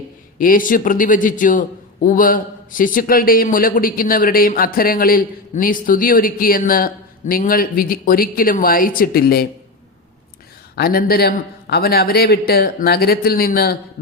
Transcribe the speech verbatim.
യേശു പ്രതിവചിച്ചു, ഉവ്, ശിശുക്കളുടെയും മുല കുടിക്കുന്നവരുടെയും അധരങ്ങളിൽ നീ സ്തുതി ഒരുക്കിയെന്ന് നിങ്ങൾ വിധി ഒരിക്കലും വായിച്ചിട്ടില്ലേ? അനന്തരം അവൻ അവരെ വിട്ട് നഗരത്തിൽ നിന്ന്